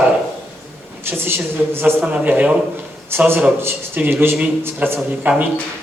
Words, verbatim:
Wszyscy się zastanawiają, co zrobić z tymi ludźmi, z pracownikami,